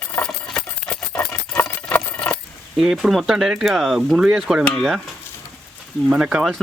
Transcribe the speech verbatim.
ఇప్పుడు మొత్తం డైరెక్ట్గా గుండ్లు చేసుకోవడమే. ఇక మనకు కావాల్సిన